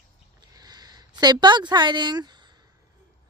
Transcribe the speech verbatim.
Say bugs hiding.